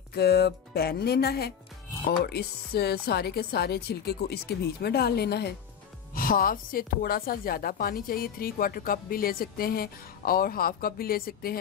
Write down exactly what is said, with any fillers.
Pan लेना है और इस सारे के सारे छिलके को इसके बीच में डाल लेना है। हाफ से थोड़ा सा ज़्यादा पानी चाहिए, थ्री क्वार्टर कप भी ले सकते हैं और हाफ कप भी ले सकते हैं।